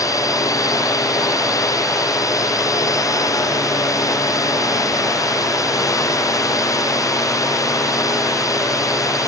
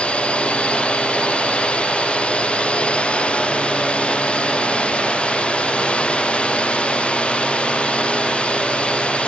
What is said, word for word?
(no speech)